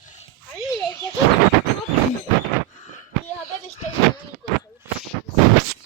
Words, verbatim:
আমি